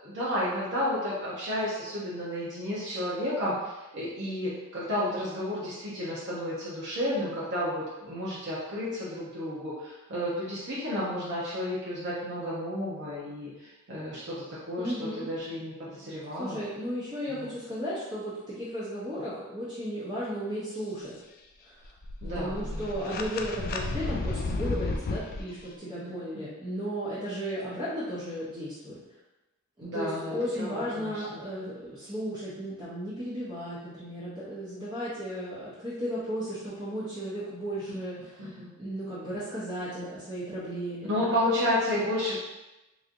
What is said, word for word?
Да, иногда вот об общаясь, особенно наедине с человеком, э, и когда вот разговор действительно становится душевным, когда вы вот можете открыться друг другу, э, то действительно можно о человеке узнать много нового и, э, что-то такое, что ты Мгм. даже и не подозревала. Слушай, ну еще я Вот. хочу сказать, что вот в таких разговорах очень важно уметь слушать. Да. Потому что одно дело, когда тебе там хочется выговориться, да, или чтобы тебя Мгм. поняли, но это же обратно тоже действует. То есть Да, ты очень права, важно конечно. э, слушать, н- там, не перебивать, например, отда- э, задавать э, открытые вопросы, чтобы помочь человеку больше, Мгм, мгм. ну, как бы рассказать о, о своей проблеме, Ну, он, да. получается, и больше